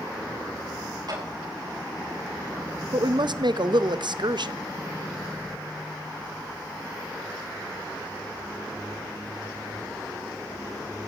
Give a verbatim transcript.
But we must make a little excursion.